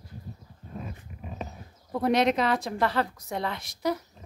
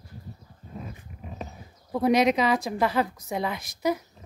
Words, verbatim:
Bugün erik ağacım daha bir güzel açtı.